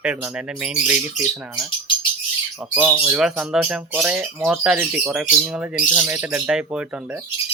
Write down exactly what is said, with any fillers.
ഇടുന്നുണ്ട്. എൻ്റെ main breeding സീസണാണ്. അപ്പോൾ ഒരുപാട് സന്തോഷം. കുറേ മോർട്ടാലിറ്റി, കുറേ കുഞ്ഞുങ്ങൾ ജനിച്ച സമയത്ത് ഡെഡായി പോയിട്ടുണ്ട്.